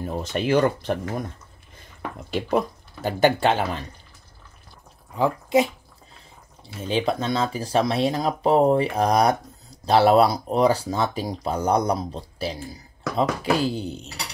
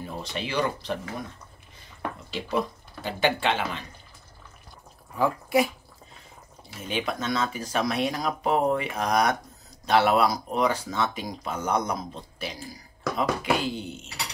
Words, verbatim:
No, sa Europe, sabi mo na. Okay po. Dagdag kalaman. Okay. Nilipat na natin sa mahinang apoy at dalawang oras nating palalambutin. Okay.